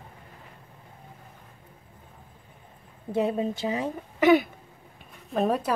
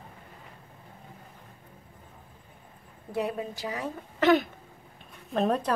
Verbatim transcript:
Dây bên trái mình mới cho